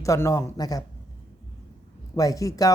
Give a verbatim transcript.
ตอนน้องนะครับไว้คือเก่า